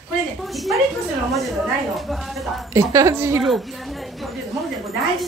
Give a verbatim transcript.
これね、ヒッパレックスの文字じゃないの。エナジーロープ。文字でこれ大事。